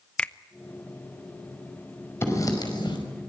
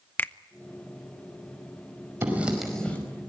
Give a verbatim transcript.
(no speech)